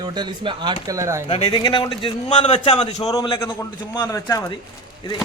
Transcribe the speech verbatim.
Total इसमें आठ colour आएंगे. ഇതിങ്ങനെ കൊണ്ട് ചുമ്മാ വെച്ചാൽ മതി, ഷോറൂമിലൊക്കെ ഒന്ന് കൊണ്ട് ചുമ്മാ വെച്ചാൽ മതി. ഇത്